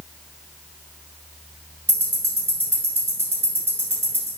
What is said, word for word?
(no speech)